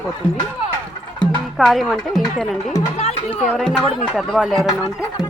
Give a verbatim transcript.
పోతుంది. ఈ కార్యం అంటే ఇంతేనండి. ఇంకెవరైనా కూడా మీ పెద్దవాళ్ళు ఎవరైనా ఉంటే